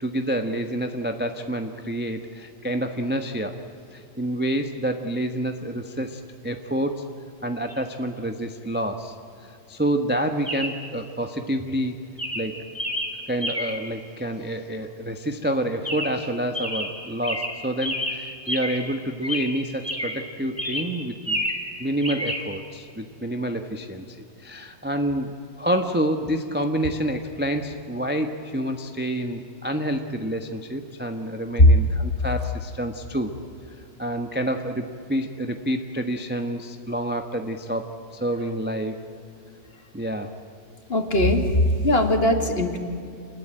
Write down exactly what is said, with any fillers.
Together, laziness and attachment create kind of inertia in ways that laziness resists efforts and attachment resists loss. So there we can uh, positively like kind of uh, like can uh, uh, resist our effort as well as our loss. So then we are able to do any such productive thing with minimal efforts, with minimal efficiency. And also this combination explains why humans stay in unhealthy relationships and remain in unfair systems too, and kind of repeat, repeat traditions long after they stop serving life. Yeah. Okay. Yeah, but that's interesting.